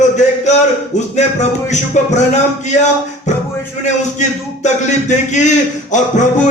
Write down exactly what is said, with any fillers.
तो देखकर उसने प्रभु यीशु को प्रणाम किया। प्रभु यीशु ने उसकी दुख तकलीफ देखी और प्रभु